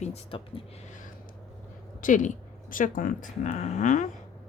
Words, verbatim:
pięć stopni. Czyli przekątna,